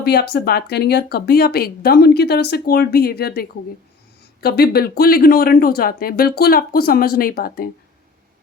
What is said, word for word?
भी आपसे बात करेंगे और कभी आप एकदम उनकी तरफ से कोल्ड बिहेवियर देखोगे, कभी बिल्कुल इग्नोरेंट हो जाते हैं, बिल्कुल आपको समझ नहीं पाते हैं,